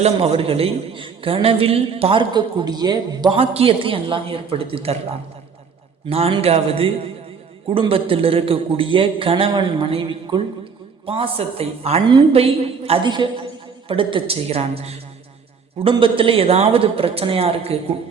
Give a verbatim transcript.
அவர்களை கனவில் பார்க்கக்கூடிய பாக்கியத்தை அல்லாஹ் ஏற்படுத்தி தர்றான். நான்காவது, குடும்பத்தில் இருக்கக்கூடிய கணவன் மனைவிக்குள் பாசத்தை, அன்பை அதிகப்படுத்த செய்கிறான். குடும்பத்துல ஏதாவது பிரச்சனையா இருக்கு,